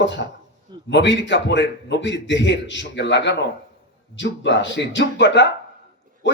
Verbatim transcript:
কথা নবীর কাপড়ের নবীর দেহের সঙ্গে লাগানো জুব্বা, সেই জুব্বাটা